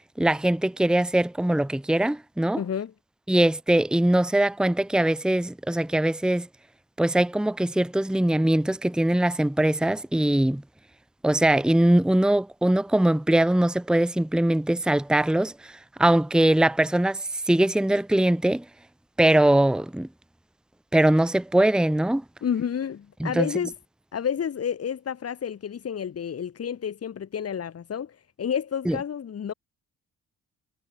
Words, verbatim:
la gente quiere hacer como lo que quiera, ¿no? Ujú. Y este, y no se da cuenta que a veces, o sea, que a veces, pues hay como que ciertos lineamientos que tienen las empresas y, o sea, y n- uno, uno como empleado no se puede simplemente saltarlos, aunque la persona sigue siendo el cliente, pero, pero no se puede, ¿no? Ujú. A Entonces, veces, a veces e- esta frase, el que dicen el de el cliente siempre tiene la razón, en estos sí. casos no.